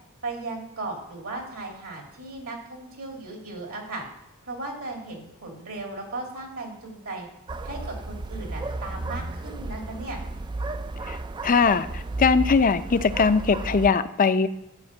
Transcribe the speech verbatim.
ไปยังเกาะหรือว่าชายหาดที่นักท่องเที่ยวเยอะๆอะค่ะเพราะว่าจะเห็นผลเร็วแล้วก็สร้างแรงจูงใจให้กับคนอื่นอะตามมากขึ้นนะคะเนี่ยค่ะการขยายกิจกรรมเก็บขยะไป